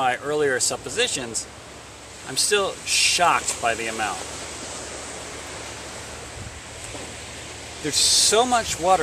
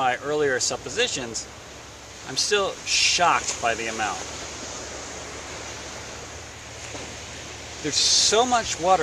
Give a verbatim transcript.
my earlier suppositions, I'm still shocked by the amount. There's so much water